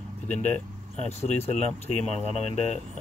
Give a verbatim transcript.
ഇതിൻ്റെ ആക്സസറീസ് എല്ലാം സെയിമാണ്. കാരണം ഇതിൻ്റെ